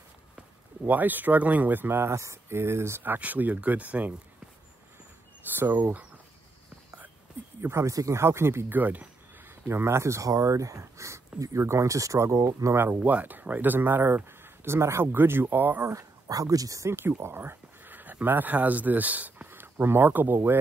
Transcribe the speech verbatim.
why struggling with math is actually a good thing. So you're probably thinking, how can it be good? You know, math is hard. You're going to struggle no matter what, right? It doesn't matter, it doesn't matter how good you are or how good you think you are. Math has this remarkable way